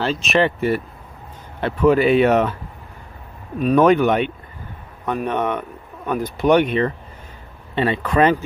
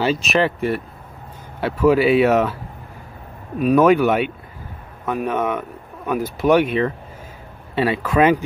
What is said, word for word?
I checked it. I put a uh, Noid light on uh, on this plug here, and I cranked